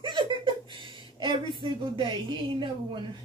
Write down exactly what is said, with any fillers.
Every single day. He ain't never want to